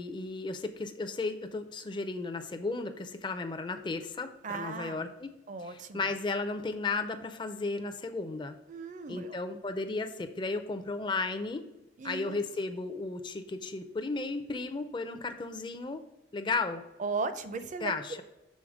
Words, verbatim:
E eu sei porque eu sei, eu tô te sugerindo na segunda, porque eu sei que ela vai morar na terça pra Nova Ah, York, ótimo. mas ela não tem nada pra fazer na segunda. Hum, Então poderia ser, porque daí eu compro online, aí eu isso. recebo o ticket por e-mail, imprimo, ponho no cartãozinho, legal? Ótimo, O que você excelente. acha?